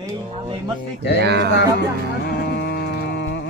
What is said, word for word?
Mất tích.